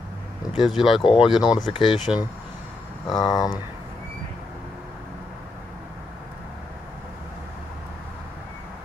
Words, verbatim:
It gives you like all your notification. Um,